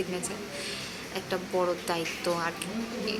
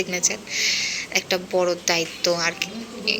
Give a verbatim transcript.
Signature একটা বড় দায়িত্ব আর কি।